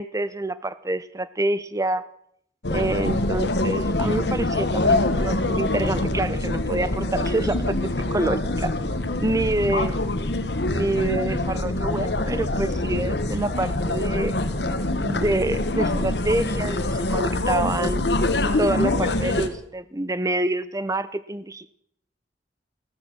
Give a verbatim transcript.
en la parte de estrategia. Eh, entonces, a mí me parecía también interesante. Claro, yo no podía aportar de esa parte psicológica ni de, ni de desarrollo web, pero pues sí de la parte de, de, de estrategia, de cómo conectaban toda la parte de, los, de, de medios de marketing digital